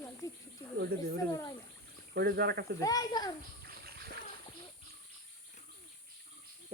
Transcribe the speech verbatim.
ওইটা যারা কাছে দেখ